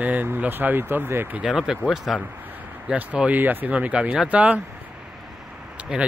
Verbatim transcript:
en los hábitos de que ya no te cuestan. Ya estoy haciendo mi caminata.